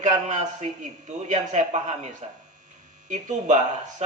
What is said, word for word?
Reinkarnasi itu yang saya pahami, Ustaz, itu bahasa